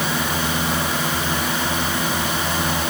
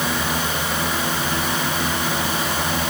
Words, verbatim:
(no speech)